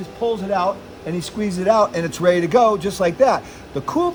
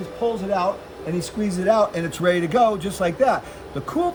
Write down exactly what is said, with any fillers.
Just pulls it out and he squeezes it out and it's ready to go just like that. The cool